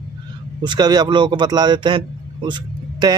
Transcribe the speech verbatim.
उसका भी आप लोगों को बतला देते हैं। उस